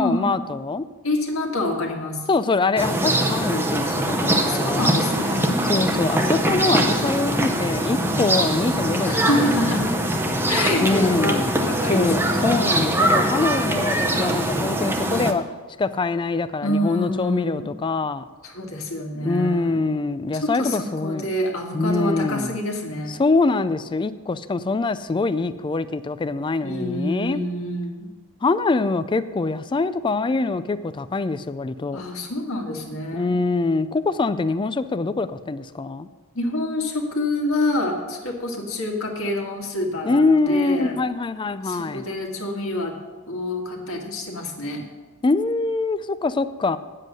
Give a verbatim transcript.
マート H マートはわかります。そう、それ、あれ、あ、確かあるんですよ。そうなんですね。そうそう、あそこのアジサイ温泉いっこにてんごだったんですよ。うん、そうなんです。だから多分ね、私はなんか本当にそこではしか買えないだから日本の調味料とか、そうですよね。うん、野菜とかすごい。で、アボカドは高すぎですね。そうなんですよ。いっこ、しかもそんなすごいいいクオリティってわけでもないのに。ハナルンは結構野菜とかああいうのは結構高いんですよ、割と。あ、そうなんですね。うん、ココさんって日本食とかどこで買ってんですか？日本食はそれこそ中華系のスーパーなので、はいはいはいはい。そこで調味料を買ったりしてますね。うーん、そっかそっか。